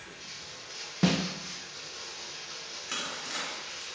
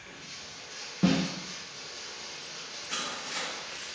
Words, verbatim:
(no speech)